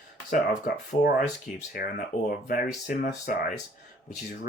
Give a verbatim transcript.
So I've got four ice cubes here, and they're all very similar size, which is